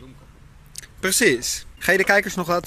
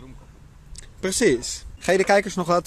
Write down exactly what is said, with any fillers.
Precies. Ga je de kijkers nog wat